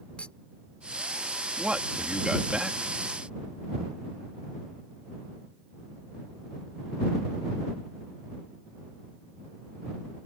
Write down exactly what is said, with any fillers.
What have you got back?